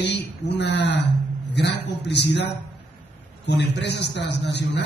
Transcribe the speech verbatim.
Hay una gran complicidad con empresas transnacionales.